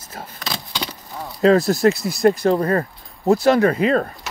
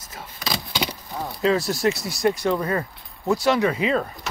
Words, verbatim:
stuff. Here's the sixty-six over here. What's under here?